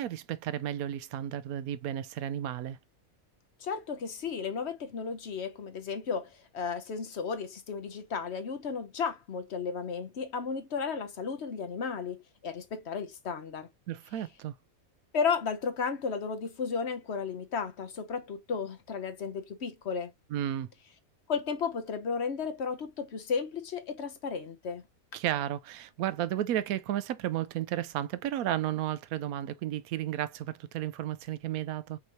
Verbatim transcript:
a rispettare meglio gli standard di benessere animale? Certo che sì, le nuove tecnologie, come ad esempio eh, sensori e sistemi digitali, aiutano già molti allevamenti a monitorare la salute degli animali e a rispettare gli standard. Perfetto. Però, d'altro canto, la loro diffusione è ancora limitata, soprattutto tra le aziende più piccole. Mm, Col tempo potrebbero rendere però tutto più semplice e trasparente. chiaro. Guarda, devo dire che come sempre è molto interessante. Per ora non ho altre domande, quindi ti ringrazio per tutte le informazioni che mi hai dato.